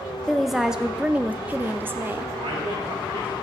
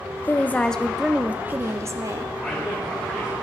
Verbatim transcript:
Lily's eyes were brimming with pity and dismay.